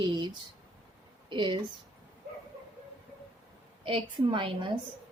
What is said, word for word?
age is x minus